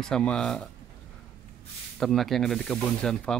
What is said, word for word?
sama ternak yang ada di kebun Zen Farm.